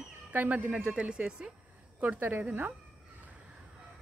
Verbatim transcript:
ಕೈಮದ್ದಿನ ಜೊತೆಲಿ ಸೇರಿಸಿ ಕೊಡ್ತಾರೆ ಇದನ್ನು.